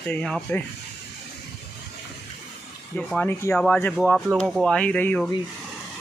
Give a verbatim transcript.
यहाँ पे जो पानी की आवाज़ है वो आप लोगों को आ ही रही होगी।